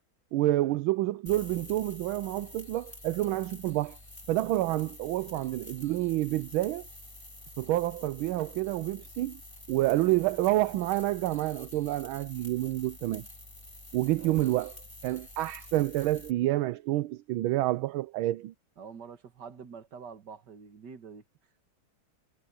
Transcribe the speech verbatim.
و- والزوج وزوجته دول بنتهم الصغيره معاهم طفله، قالت لهم انا عايز اشوف البحر. فدخلوا عند وقفوا عندنا، ادوني بيتزايه فطار افطر بيها وكده وبيبسي، وقالوا لي ر- روح معانا رجع معانا. قلت لهم لا انا قاعد اليومين دول تمام. وجيت يوم الوقت كان احسن ثلاث ايام عشتهم في اسكندريه على البحر في حياتي. اول مره اشوف حد بمرتبه على البحر، دي جديده دي.